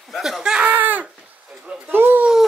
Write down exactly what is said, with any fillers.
That's how